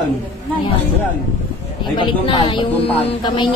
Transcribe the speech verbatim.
Ayan. Ay, balik na yung kamay niya.